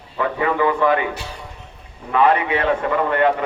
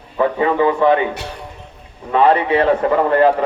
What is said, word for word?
పద్దెనిమిదవసారి నారికేల శబరముల యాత్ర